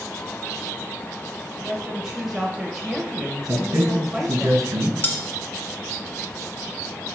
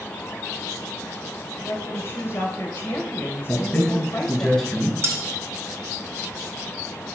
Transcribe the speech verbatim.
Let them choose out their champions and we will Excellent fight them. suggestion.